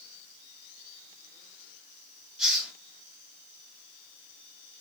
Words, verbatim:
(no speech)